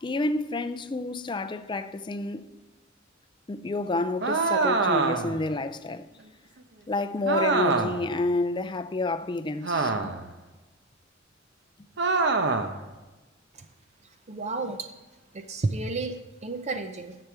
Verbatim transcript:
Even friends who started practicing yoga noticed subtle changes in their हाँ lifestyle, like more energy हाँ and happier appearance. हाँ हाँ Wow, it's really encouraging.